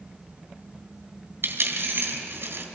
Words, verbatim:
(no speech)